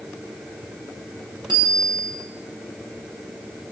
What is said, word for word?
(no speech)